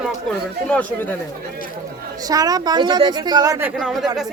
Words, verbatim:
করবেন, কোনো অসুবিধা নেই। সারা বাংলাদেশ থেকে কালার দেখেন আমাদের কাছে